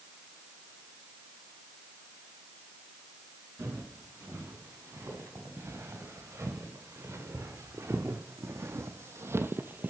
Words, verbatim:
(no speech)